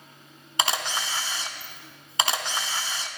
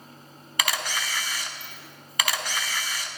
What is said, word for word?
(no speech)